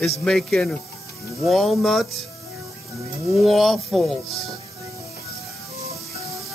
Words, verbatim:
is making walnut waffles.